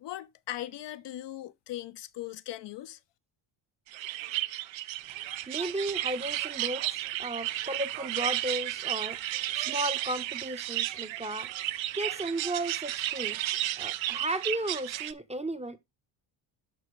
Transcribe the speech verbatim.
What idea do you think schools can use? Maybe hydration breaks, uh, colorful bottles, or small competitions like uh, kids enjoy such things. Uh, have you seen anyone